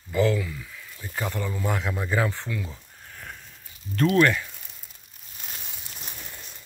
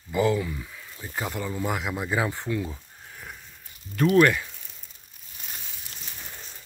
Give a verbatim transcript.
Boom, beccata la lumaca, ma gran fungo. Due.